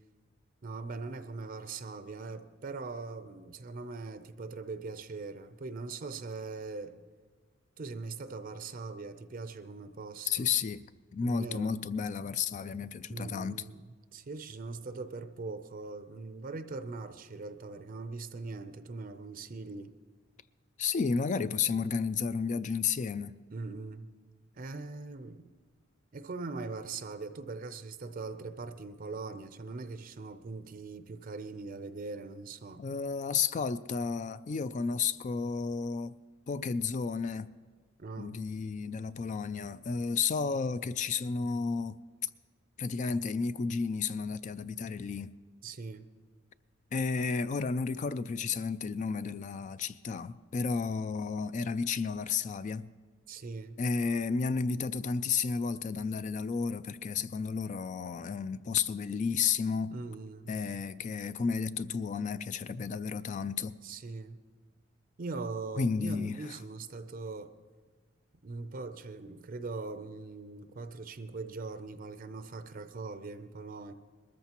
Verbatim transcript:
No, vabbè, non è come Varsavia, eh, però secondo me ti potrebbe piacere. Poi non so se tu sei mai stato a Varsavia, ti piace come Sì, posto, sì, molto vero? molto bella Varsavia, mi è piaciuta tanto. Mm, sì, io ci sono stato per poco, mm, vorrei tornarci in realtà perché non ho visto niente, tu me la consigli? Sì, magari possiamo organizzare un viaggio insieme. Mm, eh, e come mai Varsavia? Tu per caso sei stato da altre parti in Polonia? Cioè non è che ci sono punti più carini da vedere, non so. Eh, ascolta, io conosco poche zone No? di- della Polonia. Eh, so che ci sono, praticamente i miei cugini sono andati ad abitare lì. Sì. E ora non ricordo precisamente il nome della città, però era vicino a Varsavia. Sì, E mi hanno invitato tantissime volte ad andare da loro perché secondo loro è un posto bellissimo mm, e che, come hai detto tu, a me piacerebbe davvero tanto. sì. Io, io- Quindi, io sono stato un po', cioè, credo quattro cinque giorni qualche anno fa a Cracovia, in Polonia.